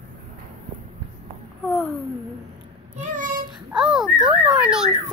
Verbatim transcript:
Oh, good morning.